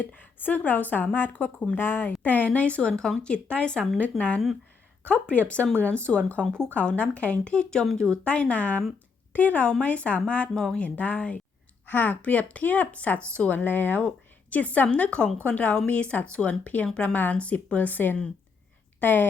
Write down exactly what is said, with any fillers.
ซึ่งเราสามารถควบคุมได้แต่ในส่วนของจิตใต้สำนึกนั้นเขาเปรียบเสมือนส่วนของภูเขาน้ำแข็งที่จมอยู่ใต้น้ำที่เราไม่สามารถมองเห็นได้หากเปรียบเทียบสัดส่วนแล้วจิตสำนึกของคนเรามีสัดส่วนเพียงประมาณ สิบเปอร์เซ็นต์ แต่